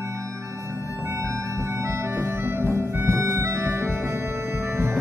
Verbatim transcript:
(no speech)